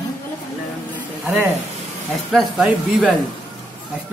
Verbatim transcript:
अरे express five B value